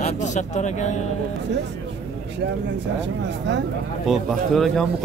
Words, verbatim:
Abdusattor aka. Siz ishlar bilan sanashmasdan. Xo'p, Baxtiyor akam bu